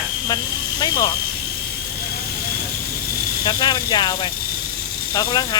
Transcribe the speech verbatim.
มันไม่เหมาะครับหน้ามันยาวไปเรากำลังหา